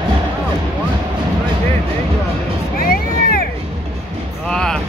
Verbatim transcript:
Oh, one. Right there. There you go. Where? Ah.